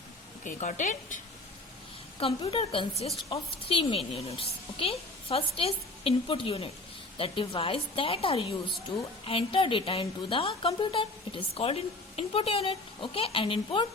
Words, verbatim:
Okay, got it? Computer consists of three main units. Okay, first is input unit, the device that are used to enter data into the computer. It is called in input unit. Okay, and input